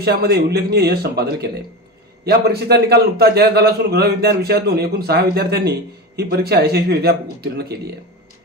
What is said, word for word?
विषयामध्ये उल्लेखनीय यश संपादन केले। या परीक्षेचा निकाल नुकताच जाहीर झाला असून गृहविज्ञान विषयातून एकूण सहा विद्यार्थ्यांनी ही परीक्षा यशस्वीरित्या उत्तीर्ण केली आहे।